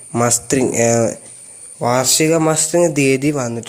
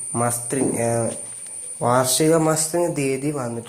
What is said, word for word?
Mustering വാർഷിക mustering തീയതി വന്നിട്ടുണ്ട്.